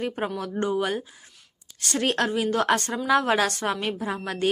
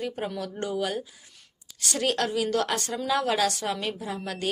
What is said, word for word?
શ્રી પ્રમોદ ડોવલ, શ્રી અરવિંદો આશ્રમના વડા સ્વામી બ્રહ્મદેવ